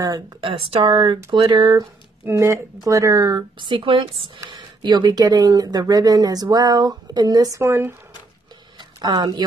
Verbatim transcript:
a, a star glitter glitter sequence. You'll be getting the ribbon as well in this one. Um, you'll